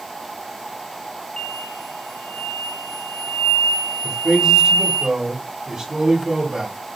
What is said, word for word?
Which brings us to the flow. We slowly go back.